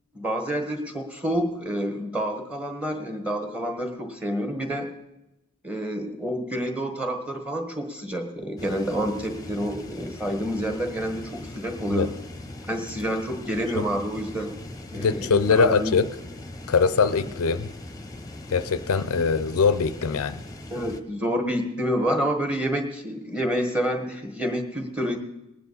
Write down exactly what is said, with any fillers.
Bazı yerleri çok soğuk, e, dağlık alanlar, yani dağlık alanları çok sevmiyorum. Bir de e, o Güneydoğu tarafları falan çok sıcak. E, genelde Antep'tir, o e, saydığımız yerler genelde çok sıcak oluyor. Ben sıcağa çok gelemiyorum abi, o yüzden Bir de e, çöllere hayatım. açık, karasal iklim. Gerçekten e, zor bir iklim yani. Evet, zor bir iklimi var ama böyle yemek yemeyi seven, yemek kültürü